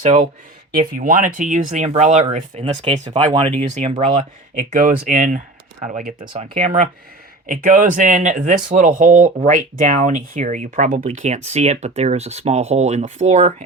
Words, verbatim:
So if you wanted to use the umbrella, or if, in this case, if I wanted to use the umbrella, it goes in, how do I get this on camera? It goes in this little hole right down here. You probably can't see it, but there is a small hole in the floor.